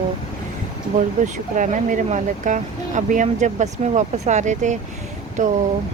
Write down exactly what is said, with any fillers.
बहुत बहुत शुक्राना मेरे मालिक का। अभी हम जब बस में वापस आ रहे थे तो